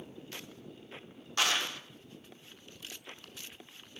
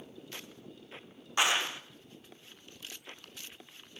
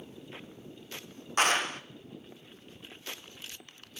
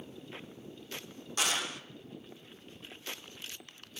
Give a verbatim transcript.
(no speech)